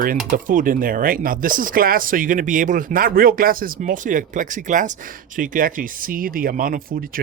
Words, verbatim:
in the food in there, right? Now this is glass, so you're going to be able to, not real glass, it's mostly like plexiglass, so you can actually see the amount of food that you're